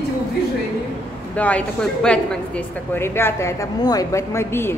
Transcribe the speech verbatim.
В движении. Да, и такой Бэтмен здесь такой, ребята, это мой Бэтмобиль.